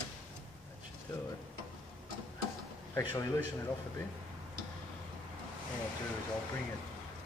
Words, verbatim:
That should do it. Actually, loosen it off a bit. What I'll do is I'll bring it